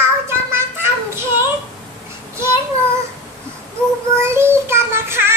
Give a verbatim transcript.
เราจะมาทำเค้กเค้กบลูเบอร์รี่กันนะคะ